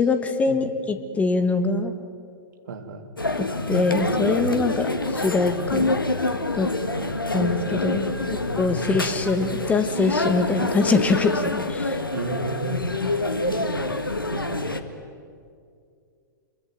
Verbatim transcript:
中学生日記っていうのがあって、それのなんか主題歌だったんですけど、結構青春、ザ青春みたいな感じの曲ですね。